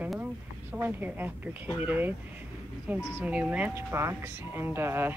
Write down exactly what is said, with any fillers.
So I went here after K-Day, came to some new Matchbox, and uh,